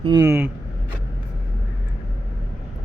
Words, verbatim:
Hmm.